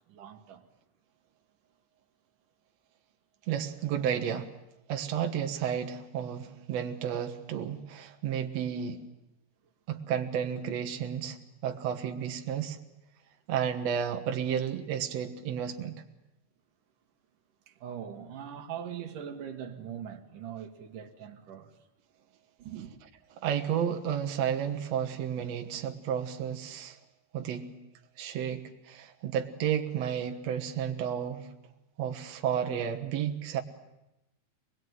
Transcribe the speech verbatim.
long term. Yes, good idea. I start a side of venture to maybe a content creations, a coffee business, and a real estate investment. Oh, uh, how will you celebrate that moment? You know, if you get ten crores. I go uh, silent for a few minutes, a process of the shake that take my present out of for a big sa-